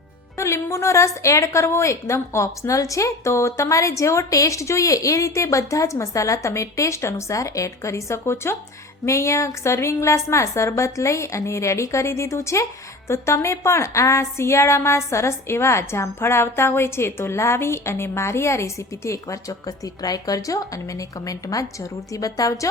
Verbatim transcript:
તો લીંબુનો રસ એડ કરવો એકદમ ઓપ્શનલ છે, તો તમારે જેવો ટેસ્ટ જોઈએ એ રીતે બધા જ મસાલા તમે ટેસ્ટ અનુસાર એડ કરી શકો છો. મેં અહીંયા સર્વિંગ ગ્લાસમાં શરબત લઈ અને રેડી કરી દીધું છે. તો તમે પણ આ શિયાળામાં સરસ એવા જામફળ આવતા હોય છે તો લાવી અને મારી આ રેસીપીથી એકવાર ચોક્કસથી ટ્રાય કરજો અને મને કમેન્ટમાં જરૂરથી બતાવજો.